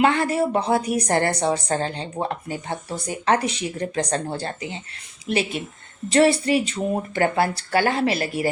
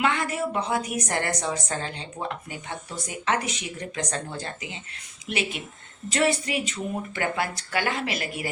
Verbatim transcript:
महादेव बहुत ही सरस और सरल है, वो अपने भक्तों से अतिशीघ्र प्रसन्न हो जाते हैं। लेकिन जो स्त्री झूठ, प्रपंच, कलह में लगी रहती